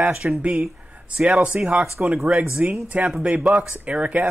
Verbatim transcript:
Ashton B. Seattle Seahawks going to Greg Z. Tampa Bay Bucks, Eric S.